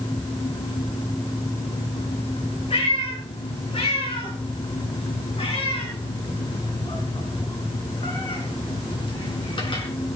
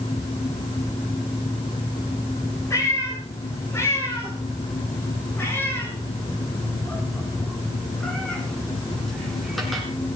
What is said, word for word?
(no speech)